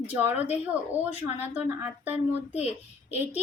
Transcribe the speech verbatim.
জড়দেহ ও সনাতন আত্মার মধ্যে এটি